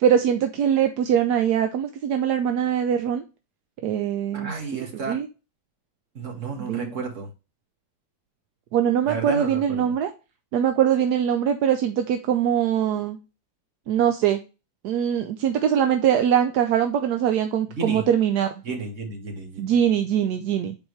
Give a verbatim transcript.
pero siento que le pusieron ahí a, ¿cómo es que se llama la hermana de, de Ron? Eh, Ay, sí, Reed, está. No, no, no Reed. recuerdo. Bueno, no me La verdad acuerdo no bien el recuerdo. nombre, no me acuerdo bien el nombre, pero siento que como, no sé, mm, siento que solamente la encajaron porque no sabían con- cómo Ginny. terminar. Ginny, Ginny, Ginny, Ginny. Ginny, Ginny, Ginny.